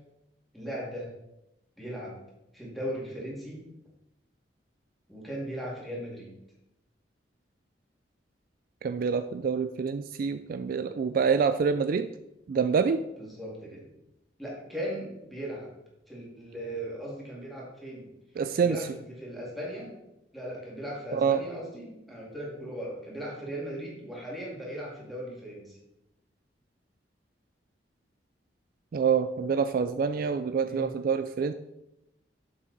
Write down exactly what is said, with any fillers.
اللاعب ده بيلعب في الدوري الفرنسي وكان بيلعب في ريال مدريد. كان بيلعب في الدوري الفرنسي وكان بيلعب وبقى يلعب في ريال مدريد. ده مبابي. بالظبط كده. لا كان بيلعب في ال- قصدي كان بيلعب فين؟ بيلعب اسينسيو. في في الاسبانيا. لا لا كان بيلعب في اسبانيا، اه قصدي انا قلت لك كله غلط. كان بيلعب في ريال مدريد وحاليا بقى يلعب في الدوري الفرنسي. اه كان بيلعب في اسبانيا ودلوقتي بيلعب في مم. الدوري الفرنسي.